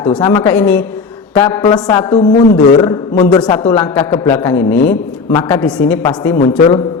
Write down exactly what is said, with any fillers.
Sama kayak ini, K plus satu mundur, mundur satu langkah ke belakang ini, maka di sini pasti muncul